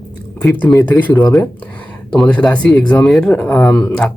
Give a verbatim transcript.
Fifth May থেকে শুরু হবে। তোমাদের সাথে আসি এক্সামের